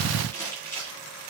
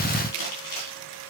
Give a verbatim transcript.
(no speech)